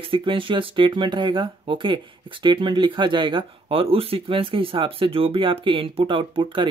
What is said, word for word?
sequential statement रहेगा, okay, एक statement लिखा जाएगा और उस सीक्वेंस के हिसाब से जो भी आपके इनपुट आउटपुट का